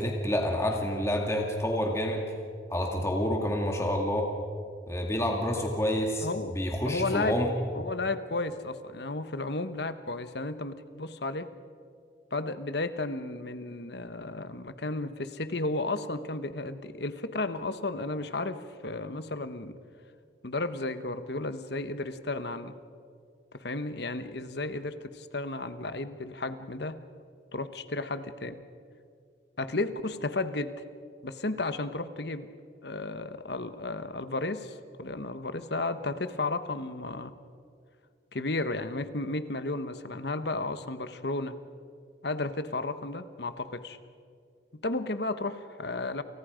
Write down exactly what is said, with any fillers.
لا انا عارف ان اللاعب ده هيتطور جامد على تطوره كمان ما شاء الله. آه، بيلعب براسه كويس، هو بيخش هو في لاعب العمق. هو لاعب كويس اصلا، يعني هو في العموم لاعب كويس. يعني انت لما تيجي تبص عليه بدأ بداية من آه، ما كان في السيتي، هو أصلا كان بيأدي. الفكرة إنه أصلا أنا مش عارف آه، مثلا مدرب زي جوارديولا إزاي قدر يستغنى عنه. أنت فاهمني؟ يعني إزاي قدرت تستغنى عن لعيب بالحجم ده تروح تشتري حد تاني؟ أتلتيكو استفاد جدا، بس أنت عشان تروح تجيب آه، ال- آه، ألفاريز، لأن ألفاريز ده أنت هتدفع رقم آه، كبير، يعني مية مليون مثلا. هل بقى أصلا برشلونة قادرة تدفع الرقم ده؟ ما أعتقدش. انت ممكن بقى تروح آه،